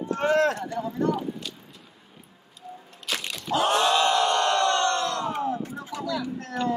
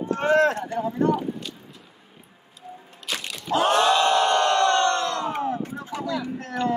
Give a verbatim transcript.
Ada kami no. Oh!